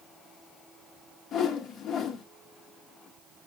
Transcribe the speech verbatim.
(no speech)